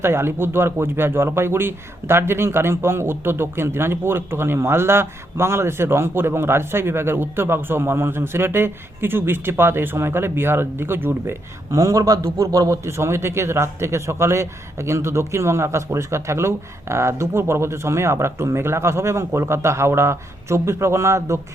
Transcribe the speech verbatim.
তাই আলিপুরদুয়ার, কোচবিহার, জলপাইগুড়ি, দার্জিলিং, কালিম্পং, উত্তর দক্ষিণ দিনাজপুর, একটুখানি মালদা, বাংলাদেশের রংপুর এবং রাজশাহী বিভাগের উত্তরভাগ সহ ময়মনসিংহ, সিলেটে কিছু বৃষ্টিপাত এই সময়কালে বিহারের দিকে জুটবে। মঙ্গলবার দুপুর পরবর্তী সময় থেকে রাত থেকে সকালে কিন্তু দক্ষিণবঙ্গে আকাশ পরিষ্কার থাকলেও দুপুর পরবর্তী সময়ে আবার একটু মেঘলা আকাশ হবে এবং কলকাতা, হাওড়া, চব্বিশ পরগনা, দক্ষিণ